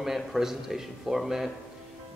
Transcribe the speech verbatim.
format, presentation format,